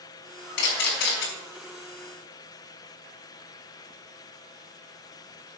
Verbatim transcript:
(no speech)